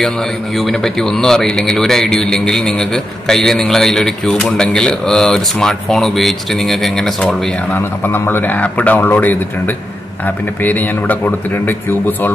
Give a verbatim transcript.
ക്യൂബിനെ പറ്റി ഒന്നും അറിയില്ലെങ്കിൽ, ഒരു ഐഡിയ ഇല്ലെങ്കിൽ, നിങ്ങൾക്ക് കയ്യിൽ നിങ്ങളുടെ കയ്യിൽ ഒരു ക്യൂബ് ഉണ്ടെങ്കിൽ ഒരു സ്മാർട്ട് ഫോൺ ഉപയോഗിച്ചിട്ട് നിങ്ങൾക്ക് എങ്ങനെ സോൾവ് ചെയ്യാനാണ്. അപ്പം നമ്മളൊരു ആപ്പ് ഡൗൺലോഡ് ചെയ്തിട്ടുണ്ട്. ആപ്പിന്റെ പേര് ഞാൻ ഇവിടെ കൊടുത്തിട്ടുണ്ട്, ക്യൂബ് സോൾവ്.